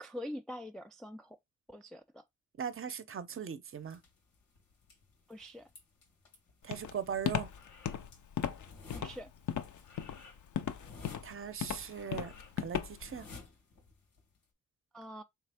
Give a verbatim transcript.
可以带一点酸口，我觉得。那它是糖醋里脊吗？不是。它是锅包肉？不是。它是可乐鸡翅？啊、呃，